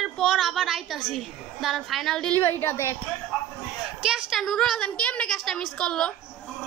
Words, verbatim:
পর আবার আইতাছি দাঁড়ান ফাইনাল ডেলিভারিটা দেখ ক্যাশটা নুরুল হাসান কেমনে ক্যাশটা মিস করলো